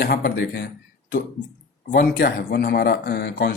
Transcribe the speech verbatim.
यहाँ पर देखें तो वन क्या है, वन हमारा